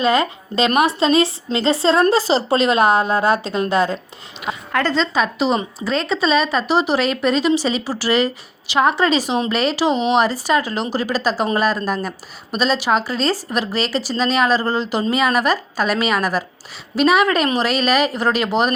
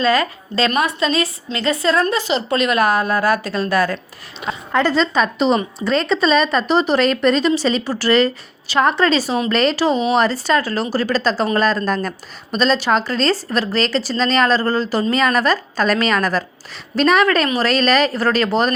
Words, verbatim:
டெமாஸ்தனிஸ் மிக சிறந்த சொற்பொழிவாளராக திகழ்ந்தார். அடுத்து தத்துவம். கிரேக்கத்தில் தத்துவத்துறை பெரிதும் செழிப்புற்று சாக்ரடிஸும் பிளேட்டோவும் அரிஸ்டாட்டிலும் குறிப்பிடத்தக்கவங்களாக இருந்தாங்க. முதல்ல சாக்ரடிஸ். இவர் கிரேக்க சிந்தனையாளர்களுள் தொன்மையானவர், தலைமையானவர். வினாவிடை முறையில் இவருடைய போதனை